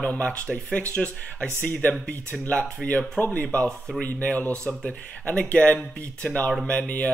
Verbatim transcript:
no match day fixtures. I see them beating Latvia probably about three nil or something, and again beating Armenia